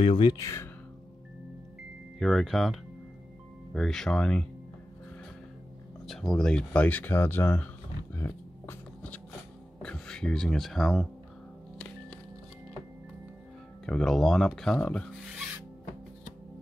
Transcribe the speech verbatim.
Jovic, hero card, very shiny. Let's have a look at these base cards though. It's confusing as hell. Okay, we've got a lineup card.